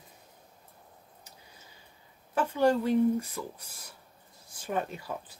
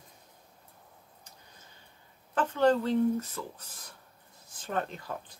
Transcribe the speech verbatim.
Buffalo wing sauce, slightly hot.